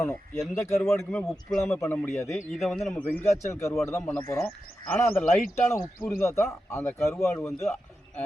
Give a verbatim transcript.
எந்த கருவாடுக்குமே உப்பு இல்லாமல் பண்ண முடியாது. இதை வந்து நம்ம வெங்காய்ச்சல் கருவாடு தான் பண்ண போகிறோம். ஆனால் அந்த லைட்டான உப்பு இருந்தால் தான் அந்த கருவாடு வந்து